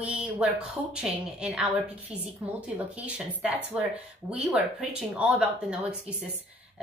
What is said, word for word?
we were coaching in our Peak Physique multi-locations, that's where we were preaching all about the no excuses